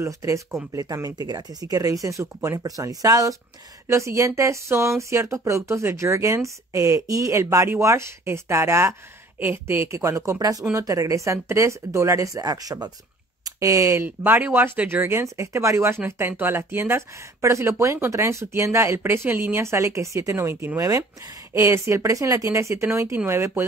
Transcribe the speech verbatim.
los tres completamente gratis. Así que revisen sus cupones personalizados. Los siguientes son ciertos productos de Jergens eh, y el body wash estará, este, que cuando compras uno te regresan tres dólares de extra bucks. El body wash de Jergens, este body wash no está en todas las tiendas, pero si lo pueden encontrar en su tienda, el precio en línea sale que es siete noventa y nueve. Eh, si el precio en la tienda es siete noventa y nueve, pueden